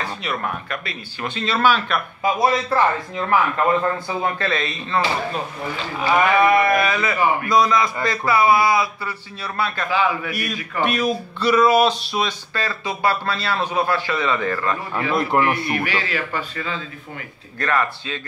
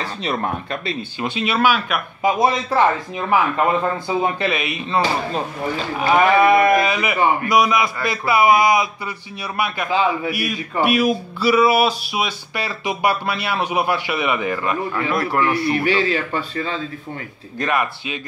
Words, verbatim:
Signor Manca, benissimo. Signor Manca, ma vuole entrare, signor Manca? Vuole fare un saluto anche lei? No, no, no. Eh, non aspettava altro, signor Manca. Salve, il più grosso esperto batmaniano sulla faccia della terra. A noi conosciuto. I veri appassionati di fumetti. Grazie.